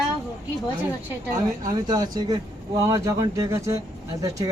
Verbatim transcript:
কি হয়েছে সেটা আমি আমি তো আছি ও আমার যখন ডেকেছে আচ্ছা ঠিক